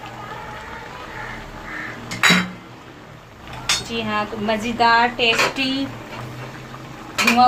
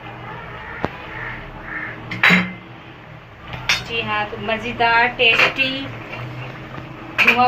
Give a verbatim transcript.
जी हाँ, तो मज़ेदार टेस्टी